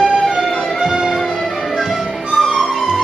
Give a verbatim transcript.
(no speech)